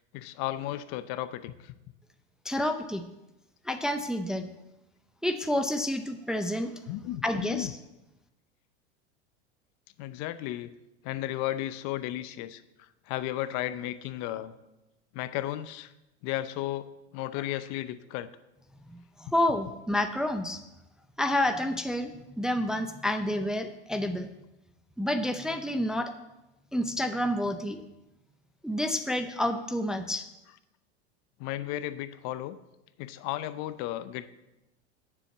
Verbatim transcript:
It's almost uh, therapeutic. Therapeutic. I can see that. It forces you to present, I guess. Exactly. And the reward is so delicious. Have you ever tried making uh, macarons? They are so notoriously difficult. Oh, macarons. I have attempted them once and they were edible, but definitely not Instagram worthy. They spread out too much. Mine were a bit hollow. It's all about uh, get